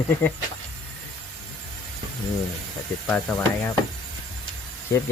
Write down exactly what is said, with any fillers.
นี่ปลาติดปลาสวายครับ